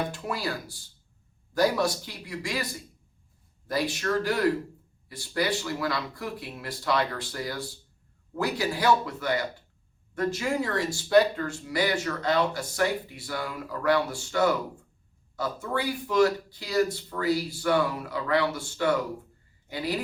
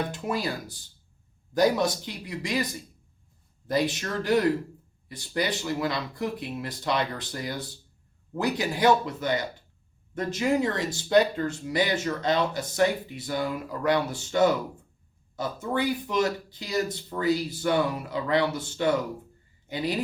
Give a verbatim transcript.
have twins. They must keep you busy. They sure do, especially when I'm cooking, Miss Tiger says. We can help with that. The junior inspectors measure out a safety zone around the stove, a three-foot kids-free zone around the stove, and any